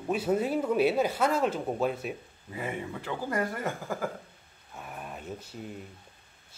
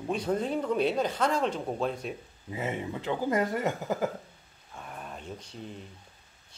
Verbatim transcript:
우리 선생님도 그럼 옛날에 한학을 좀 공부하셨어요? 네, 뭐 조금 했어요. 아, 역시